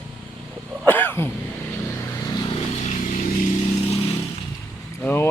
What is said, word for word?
Oh.